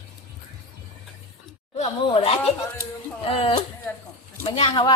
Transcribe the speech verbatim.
เพื่อหมู่ได้เออมันยากเขาว่า